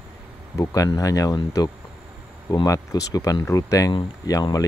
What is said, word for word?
bukan hanya untuk umat Keuskupan Ruteng yang melihat